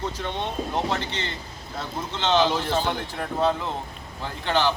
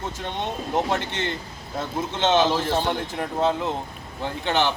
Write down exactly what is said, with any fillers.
వచ్చినాము లోపలికి గురుకుల సంబంధించినటువంటి వాళ్ళు ఇక్కడ